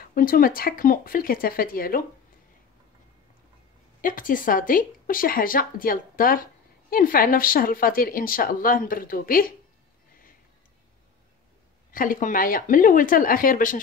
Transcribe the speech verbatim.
وانتم تحكموا في الكثافه ديالو اقتصادي وشي حاجه ديال الدار ينفعنا في الشهر الفضيل ان شاء الله نبردوا به. خليكم معايا من الاول حتى الاخير باش